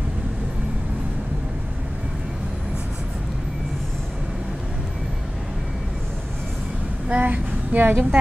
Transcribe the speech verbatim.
Và nhờ chúng ta